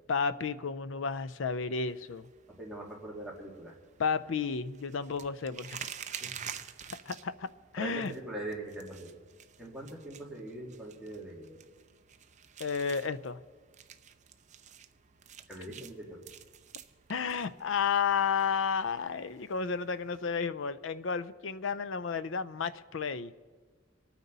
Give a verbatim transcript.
Papi, ¿cómo no vas a saber eso? Papi, no me acuerdo de la película. Papi, yo tampoco sé por qué. ¿En cuánto tiempo se divide un partido de Eh, esto. ¿Qué me dicen? Ay, ¿cómo se nota que no sé béisbol? En golf, ¿quién gana en la modalidad match play?